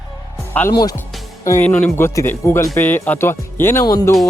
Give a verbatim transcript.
almost ಏನು ನಿಮ್ಗೆ ಗೊತ್ತಿದೆ, ಗೂಗಲ್ ಪೇ ಅಥವಾ ಏನೋ ಒಂದು